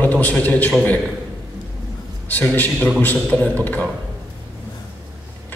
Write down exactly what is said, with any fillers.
Na tom světě je člověk. Silnější drogu jsem tady nepotkal.